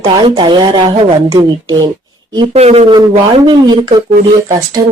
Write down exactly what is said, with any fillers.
தாய் தயாராக வந்துவிட்டேன். இப்போது உன் வாழ்வில் இருக்கக்கூடிய கஷ்டங்கள்